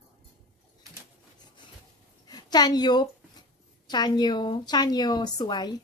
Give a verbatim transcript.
cha nhiều cha nhiều cha nhiều sủi